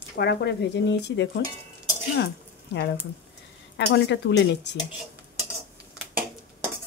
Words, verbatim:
কড়া করে ভেজে নিয়েছি দেখুন। হ্যাঁ, আর এখন এখন এটা তুলে নিচ্ছি।